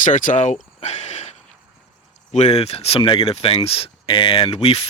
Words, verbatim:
starts out with some negative things, and we